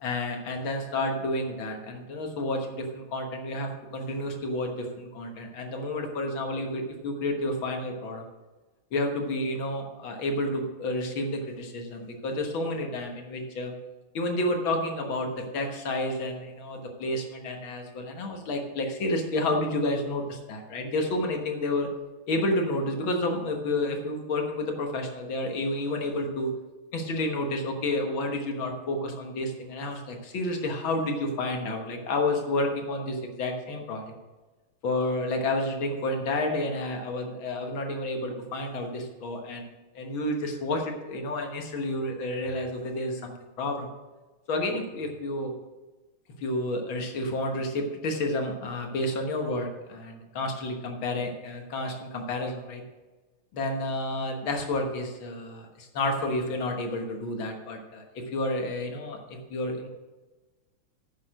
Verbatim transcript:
and, and then start doing that. And you know, so watching different content, you have to continuously watch different content. And the moment, for example, if, you- if you create your final product, you have to be, you know, uh, able to uh, receive the criticism, because there's so many time in which uh, even they were talking about the text size and you know the placement and as well. And I was like like seriously, how did you guys notice that, right? There's so many things they were able to notice, because of, if, you, if you're working with a professional, they are e- even able to instantly notice, okay, why did you not focus on this thing? And I was like, seriously, how did you find out? Like, I was working on this exact same project for, like, I was sitting for entire day, and I, I was I was not even able to find out this flaw. and and you just watch it, you know, and instantly you re- uh, realize, okay, there is something problem. So again, if, if you if you uh, rec- if you want to receive criticism uh, based on your work and constantly comparing uh, constant comparison, right? Then uh, that's work is uh, it's not for you if you're not able to do that. But uh, if you are uh, you know if you're